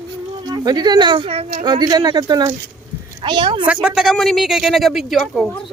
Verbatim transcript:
O, dito na, o. O, dito na katunan. Ayaw, sakbat na ka mo ni Mikay kaya nag-video ako.